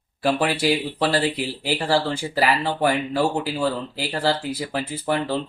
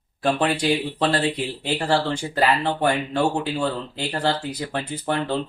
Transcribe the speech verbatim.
कंपनीचे उत्पन्न देखील एक हजार दोनशे त्र्याण्णव पॉईंट नऊ कोटींवरून एक हजार तीनशे पंचवीस पॉईंट दोन